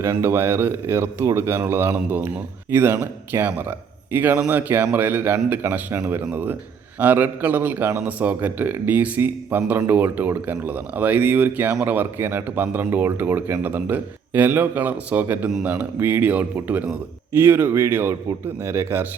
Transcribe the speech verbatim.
രണ്ട് വയറ് എർത്ത് കൊടുക്കാനുള്ളതാണെന്ന് തോന്നുന്നു. ഇതാണ് ക്യാമറ. ഈ കാണുന്ന ക്യാമറയിൽ രണ്ട് കണക്ഷനാണ് വരുന്നത്. ആ റെഡ് കളറിൽ കാണുന്ന സോക്കറ്റ് ഡി സി പന്ത്രണ്ട് വോൾട്ട് കൊടുക്കാനുള്ളതാണ്. അതായത് ഈ ഒരു ക്യാമറ വർക്ക് ചെയ്യാനായിട്ട് പന്ത്രണ്ട് വോൾട്ട് കൊടുക്കേണ്ടതുണ്ട്. യെല്ലോ കളർ സോക്കറ്റിൽ നിന്നാണ് വീഡിയോ ഔട്ട്പുട്ട് വരുന്നത്. ഈ ഒരു വീഡിയോ ഔട്ട്പുട്ട് നേരെ കാർഷിക